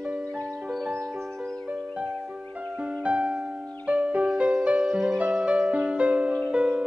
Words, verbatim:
(no speech)